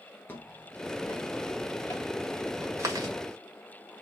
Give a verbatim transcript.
(no speech)